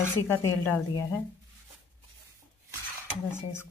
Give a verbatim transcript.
इसी का तेल डाल दिया है। वैसे इसको